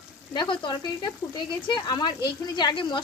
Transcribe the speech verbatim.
দেখো তরকারিটা ফুটে গেছে। আমার এইখানে যে আগে